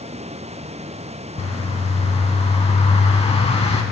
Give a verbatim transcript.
(no speech)